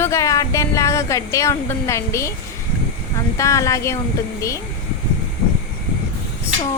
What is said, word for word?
Garden లాగా గడ్డే ఉంటుందండి, అంతా అలాగే ఉంటుంది. సో